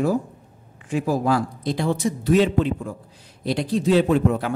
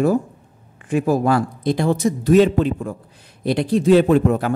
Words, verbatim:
Zero triple one এটা হচ্ছে দুইয়ের পরিপূরক। এটা কি দুইয়ের পরিপূরক?